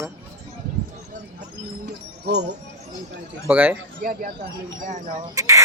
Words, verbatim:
हो हो बघा